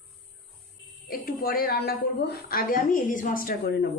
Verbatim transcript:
একটু পরে রান্না করব, আগে আমি ইলিশ মাছটা করে নেব।